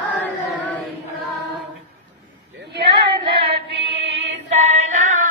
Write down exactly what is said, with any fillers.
عليك